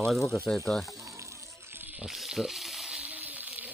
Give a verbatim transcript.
आवाज बघ कसा येतोय मस्त.